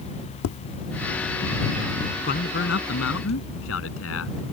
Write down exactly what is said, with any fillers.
Going to burn up the mountain? Shouted Taff.